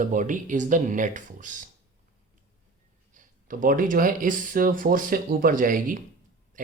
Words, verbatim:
The body is the net force. तो body जो है इस फोर्स से ऊपर जाएगी